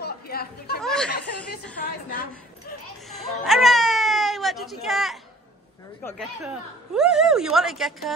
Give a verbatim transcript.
Yeah, which I'm working on. So it'll be a surprise now. Hooray! What did you get? We got a gecko. Woohoo! You want a gecko?